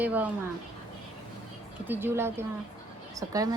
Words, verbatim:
बाबा मा किती जीव लावते मा सकाळी